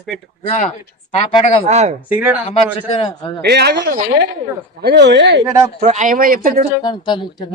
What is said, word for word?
cigarette చెప్తాను